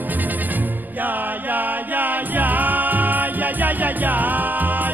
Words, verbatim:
Yeah, yeah, yeah, yeah, yeah, yeah, yeah, yeah.